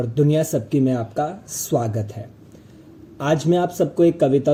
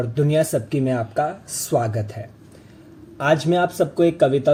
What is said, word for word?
दुनिया सबकी में आपका स्वागत है। आज मैं आप सबको एक कविता